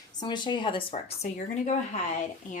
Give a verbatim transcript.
So I'm going to show you how this works. So you're going to go ahead